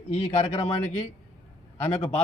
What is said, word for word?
ఈ కార్యక్రమానికి ఆమె యొక్క